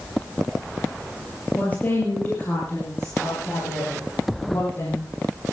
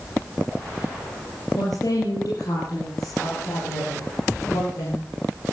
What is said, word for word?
Once they knew the continents outside Europe, some of them